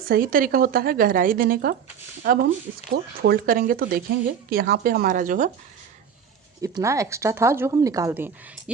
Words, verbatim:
सही तरीका होता है गहराई देने का। अब हम इसको फोल्ड करेंगे तो देखेंगे कि यहाँ पे हमारा जो है इतना एक्स्ट्रा था जो हम निकाल दिए।